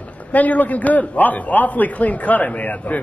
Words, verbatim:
Man, you're looking good. Off, yeah. Awfully clean cut, I may add, though.